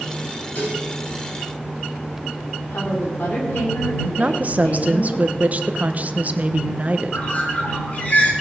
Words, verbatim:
Not the substance with which the consciousness may be united.